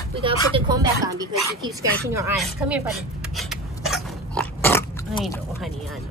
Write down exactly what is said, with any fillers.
We gotta put the comb back on because you keep scratching your eyes. Come here, buddy. I know, honey, I know.